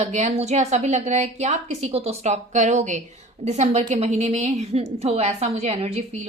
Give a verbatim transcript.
लग गया। मुझे ऐसा भी लग रहा है कि आप किसी को तो स्टॉक करोगे दिसंबर के महीने में, तो ऐसा मुझे एनर्जी फील